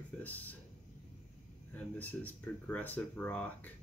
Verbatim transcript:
surface. And this is progressive rock.